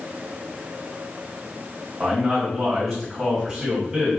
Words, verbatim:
I'm not obliged to call for sealed bids